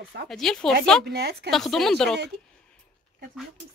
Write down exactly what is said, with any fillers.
هذه الفرصه تاخذوا من دروك.